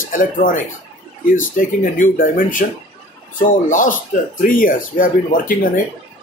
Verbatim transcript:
electronics is taking a new dimension. So last uh, three years we have been working on it.